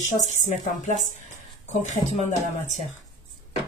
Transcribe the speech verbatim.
choses qui se mettent en place concrètement dans la matière.